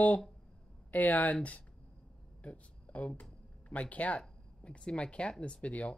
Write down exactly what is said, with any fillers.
And oh, my cat. I can see my cat in this video.